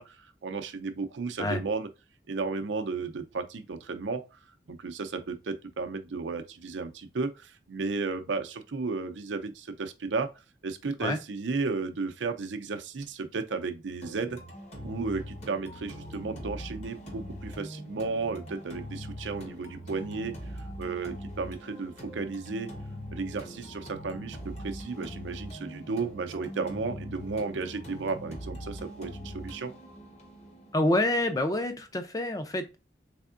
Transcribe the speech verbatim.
en enchaîner beaucoup, ça Ouais. demande énormément de de pratique, d'entraînement. Donc, heu, ça, ça peut peut-être te permettre de relativiser un petit peu. Mais, heu, bah, surtout, heu, vis-à-vis de cet aspect-là, est-ce que tu as Ouais. essayé, heu, de faire des exercices, heu, peut-être avec des aides ou, heu, qui te permettraient justement d'enchaîner beaucoup plus facilement, heu, peut-être avec des soutiens au niveau du poignet, heu, qui te permettraient de focaliser l'exercice sur certains muscles précis? Bah, j'imagine ceux du dos majoritairement et de moins engager tes bras, par exemple. Ça, ça pourrait être une solution? Ah ouais, bah ouais, tout à fait. En fait